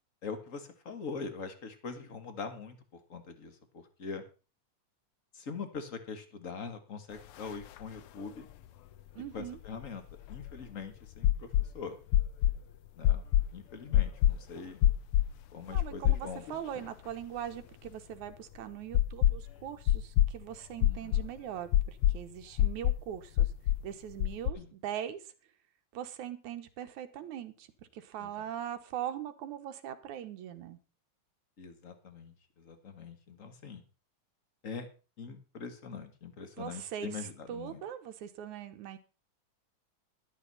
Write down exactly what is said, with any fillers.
É o que você falou, eu acho que as coisas vão mudar muito por conta disso, porque se uma pessoa quer estudar, ela consegue estudar hoje com o YouTube e com essa Uhum. ferramenta, infelizmente sem um professor, né, infelizmente, não sei como as Não, mas como coisas você vão falou, e na tua linguagem, porque você vai buscar no YouTube os cursos que você entende melhor, porque existem mil cursos. Desses mil, sim, dez você entende perfeitamente, porque exa fala a forma como você aprende, né? exatamente, exatamente. Então assim, é impressionante, impressionante, Você tem me ajudado muito. estuda, você estuda na, na